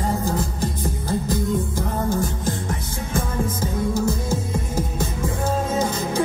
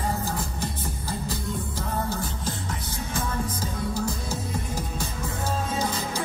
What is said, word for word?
(no speech)